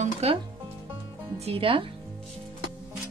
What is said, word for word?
লঙ্কা, জিরা,